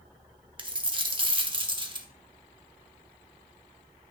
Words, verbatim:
(no speech)